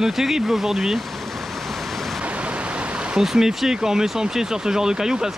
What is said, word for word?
Terrible aujourd'hui. Faut se méfier quand on met son pied sur ce genre de cailloux parce